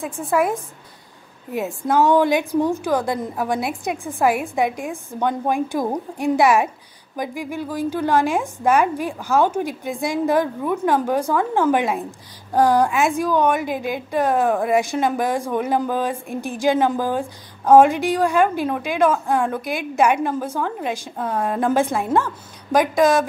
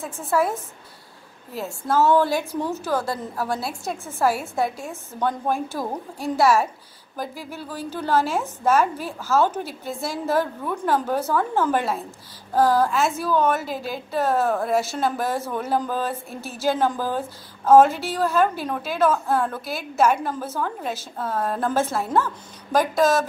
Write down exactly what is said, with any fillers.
exercise. Yes, now let's move to the, our next exercise, that is one point two. In that what we will going to learn is that we how to represent the root numbers on number lines. Uh, as you all did it, uh, rational numbers, whole numbers, integer numbers, already you have denoted or uh, locate that numbers on ration, uh, numbers line, na? But uh,